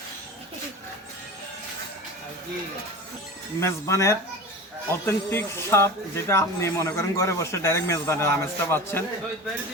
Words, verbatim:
মেজবানের authentic স্বাদ, যেটা আপনি মনে করেন ঘরে বসে ডাইরেক্ট মেজবানের আমেজটা পাচ্ছেন।